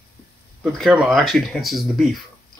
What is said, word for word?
But the caramel actually enhances the beef.